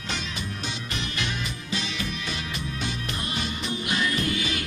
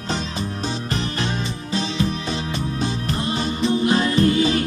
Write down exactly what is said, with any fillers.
(no speech)